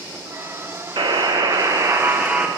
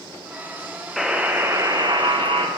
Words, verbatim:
(no speech)